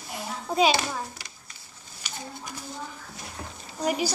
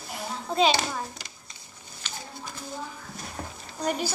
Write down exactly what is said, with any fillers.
Okay, come on. I'm gonna do